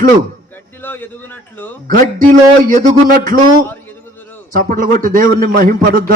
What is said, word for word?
గడ్డిలో ఎదుగునట్లు గడ్డిలో ఎదుగునట్లు చప్పట్లు కొట్టి దేవుణ్ణి మహింపరుద్దాం.